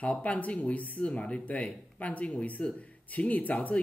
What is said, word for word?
好，半径为四嘛，对不对？半径为四，请你找这